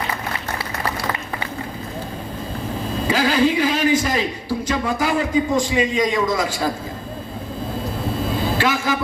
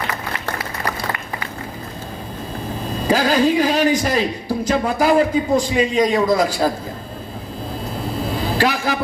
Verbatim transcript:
त्याला ही घराणीशाही तुमच्या मतावरती पोचलेली आहे एवढं लक्षात घ्या. का